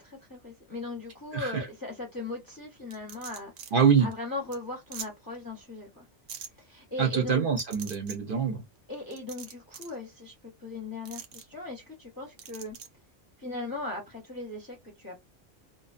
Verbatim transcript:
Très, très pressé. Mais donc du coup, euh, ça, ça te motive finalement à, Ah oui. à vraiment revoir ton approche d'un sujet, quoi. Ah Et, et donc, totalement, ça me met met dedans, moi. et, et donc du coup, euh, si je peux te poser une dernière question, est-ce que tu penses que finalement, après tous les échecs que tu as